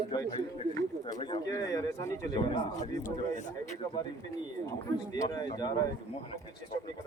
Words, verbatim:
क्या है यार, ऐसा नहीं चलेगा ना। अभी पूरा हाईवे का बारीक पे नहीं है, दे रहा है, जा रहा है, सिस्टम नहीं कर